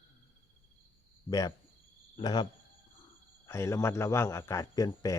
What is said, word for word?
แบบนะครับให้ระมัดระวังอากาศเปลี่ยนแปลง